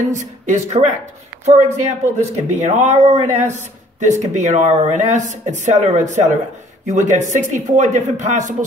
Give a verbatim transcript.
is correct. For example, this can be an R or an S, this can be an R or an S, et cetera, et cetera. You would get sixty-four different possible